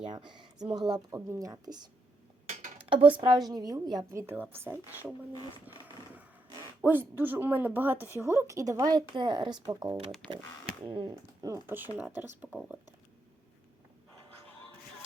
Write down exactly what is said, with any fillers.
я змогла б обмінятись. Або справжній віл, я б віддала все, що в мене є. Ось дуже у мене багато фігурок, і давайте розпаковувати. Ну, починати розпаковувати.